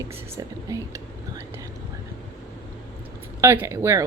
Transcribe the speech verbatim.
six, seven, eight, nine, ten, eleven. Okay, where are